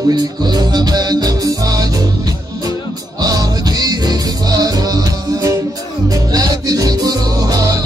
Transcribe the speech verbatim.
والكره ما تنفعش اه فيه الغرام لا تشكروها